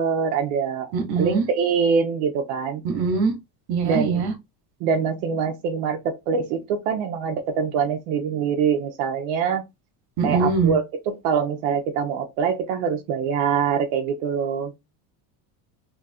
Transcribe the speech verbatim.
ada Mhm. LinkedIn gitu kan. Mhm, iya Dan iya. dan masing-masing marketplace itu kan memang ada ketentuannya sendiri-sendiri. Misalnya kayak Mhm. Upwork itu kalau misalnya kita mau apply kita harus bayar, kayak gitu loh.